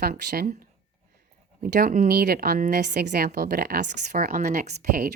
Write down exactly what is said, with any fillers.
function. We don't need it on this example, but it asks for it on the next page.